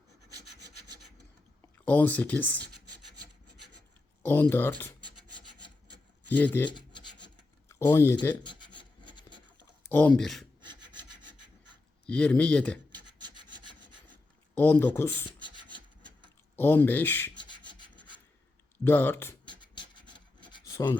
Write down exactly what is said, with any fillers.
on sekiz, on dört, yedi, on yedi, on bir, yirmi yedi, on dokuz, on beş, dört, sonra